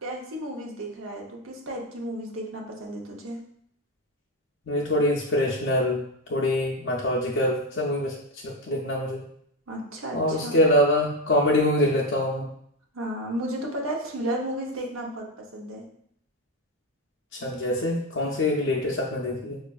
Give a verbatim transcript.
कैसी मूवीज देख रहा है तू? किस टाइप की मूवीज देखना पसंद है तुझे? मुझे थोड़ी इंस्पिरेशनल, थोड़ी मैथोलॉजिकल सब मूवी बस अच्छी लगती है देखना मुझे। अच्छा और अच्छा। उसके अलावा कॉमेडी मूवी देख लेता हूँ। हाँ, मुझे तो पता है थ्रिलर मूवीज देखना बहुत पसंद है। अच्छा, जैसे कौन सी लेटेस्ट आपने देखी है?